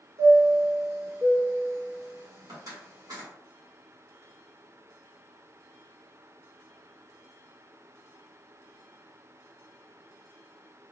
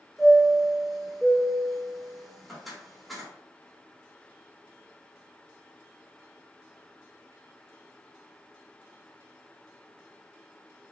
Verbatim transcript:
(no speech)